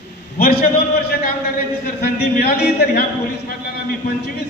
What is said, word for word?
वर्ष दोन वर्ष काम करण्याची जर संधी मिळाली तर ह्या पोलीस पाटलांना मी पंचवीस